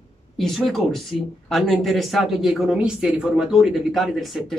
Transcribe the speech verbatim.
I suoi corsi hanno interessato gli economisti e i riformatori dell'Italia del Settecento